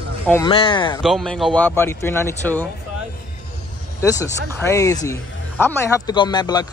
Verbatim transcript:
Oh man, Go Mango Wild Body three ninety-two. This is crazy. I might have to go Mad Black